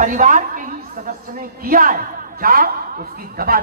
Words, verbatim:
परिवार के ही सदस्य ने किया है, जाओ उसकी दबा